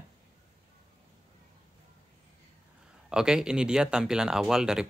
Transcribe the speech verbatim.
Oke, ini dia tampilan awal dari